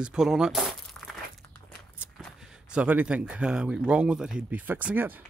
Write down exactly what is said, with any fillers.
is put on it. So if anything uh, went wrong with it, he'd be fixing it.